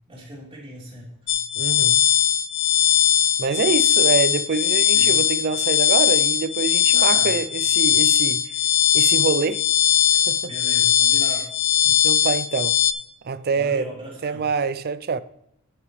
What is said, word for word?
Acho que eu não peguei essa época. Uhum. Mas é isso, é, depois a gente, eu vou ter que dar uma saída agora e depois a gente marca Ah, esse, esse, esse rolê. beleza, combinado. Então tá, então. Valeu, Até, até abração. mais. Tchau, tchau.